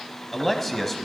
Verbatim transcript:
Alexius